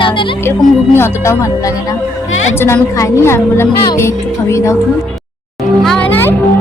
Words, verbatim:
এরকম ঘুগনি অতটাও ভালো লাগে না, তার জন্য আমি খাইনি না। আমি বললাম মেয়েকে একটু খাইয়ে দাও তুমি।